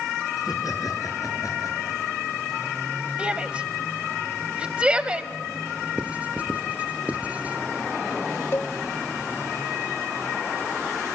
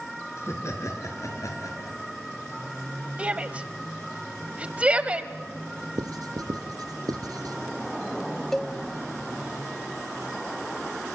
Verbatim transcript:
Damn it! Damn it!